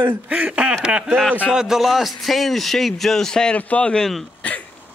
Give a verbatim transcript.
That looks like the last ten sheep just had a fucking